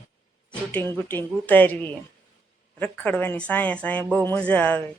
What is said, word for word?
Shooting બૂટિંગ ઉતારવી, રખડવાની સાંયે સાંયે બહુ મજા આવે.